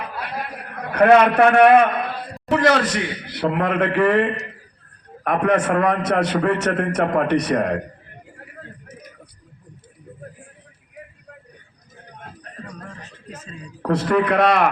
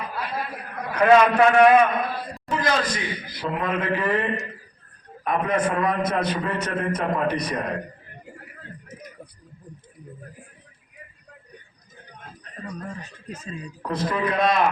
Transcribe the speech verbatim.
खऱ्या अर्थानं पुढल्या वर्षी शंभर टक्के आपल्या सर्वांच्या शुभेच्छा त्यांच्या पाठीशी आहेत. कुस्ती करा.